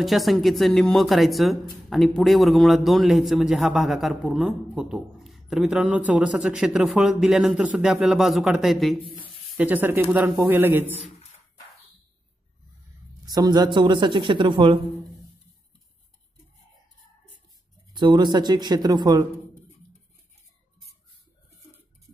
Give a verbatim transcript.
च्या संख्येचं निम्म करायचं आणि पुढे वर्गमुळात दोन लिहायचं म्हणजे हा भागाकार पूर्ण होतो। तर मित्रांनो चौरसाचं क्षेत्रफळ दिल्यानंतर सुद्धा आपल्याला बाजू काढता येते। त्याच्यासारखं एक उदाहरण पाहूया लगेच। समजा चौरसाचे क्षेत्रफळ चौरसाचे क्षेत्रफळ